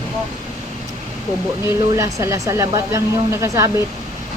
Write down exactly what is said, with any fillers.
Kubo ni Lola, sala sa labat lang yung nakasabit.